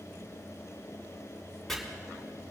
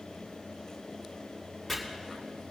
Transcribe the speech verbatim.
(no speech)